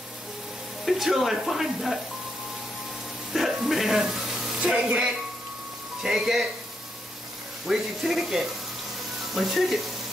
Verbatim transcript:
Until I find that... that man. Take it! Take it! Where'd you take it? My ticket.